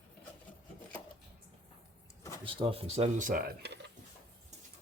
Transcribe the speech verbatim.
Good stuff, and set it aside.